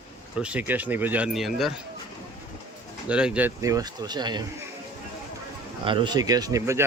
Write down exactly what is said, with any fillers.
ઋષિકેશની બજારની અંદર દરેક જાતની વસ્તુ છે અહીંયા. આ ઋષિકેશની બજાર